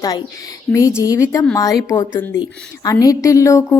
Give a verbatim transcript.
మీ జీవితం మారిపోతుంది. అన్నిటిలో